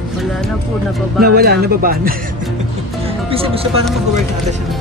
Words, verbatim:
Wala na po, nababa. Nawala, nababa na. Kasi gusto parang mag-work ata siya.